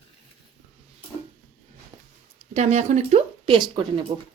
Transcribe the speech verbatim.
এটা আমি এখন একটু পেস্ট করে নেব।